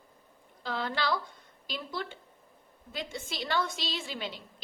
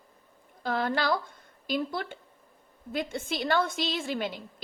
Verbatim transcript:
Uh, now input with C, now C is remaining.